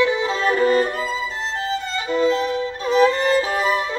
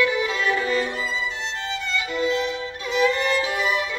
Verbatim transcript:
(no speech)